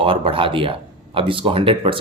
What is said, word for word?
और बढ़ा दिया, अब इसको हंड्रेड परसेंट